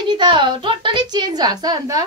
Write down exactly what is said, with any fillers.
नि त totally change भएको छ अन्त